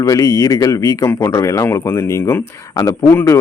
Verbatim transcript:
வலி, ஈறுகள், வீக்கம் போன்றவையெல்லாம் உங்களுக்கு வந்து நீங்கும். அந்த பூண்டு